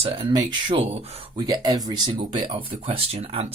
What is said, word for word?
and make sure we get every single bit of the question answered.